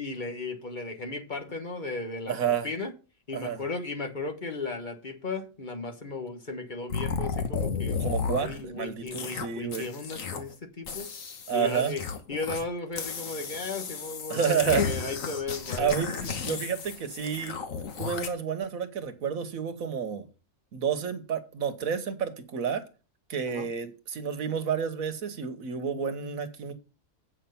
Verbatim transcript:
y, le, y pues le dejé mi parte, ¿no? De, de la Ajá, propina. Y me ajá. acuerdo, y me acuerdo que la, la tipa nada más se me, se me quedó viendo así como que, Como Juan, güey, güey, maldito, güey, sí, güey, ¿qué güey. onda con este tipo? Y yo, Ajá. así, y yo nada más me fui así como de que, ah, sí, muy bueno, ahí te ves, A mí, bye. yo fíjate que sí tuve unas buenas, ahora que recuerdo, sí hubo como dos en par- no, tres en particular, Ajá. que sí nos vimos varias veces y, y hubo buena química